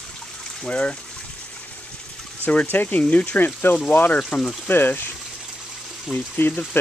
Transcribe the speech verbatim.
Where? So we're taking nutrient-filled water from the fish. We feed the fish.